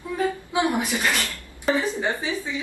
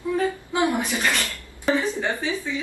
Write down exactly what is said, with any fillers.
ほんで何の話だったっけ？話脱線しすぎ。